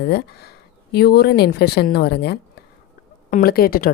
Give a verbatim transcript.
urine infection എന്ന് പറഞ്ഞാൽ നമ്മൾ കേട്ടിട്ടുണ്ട്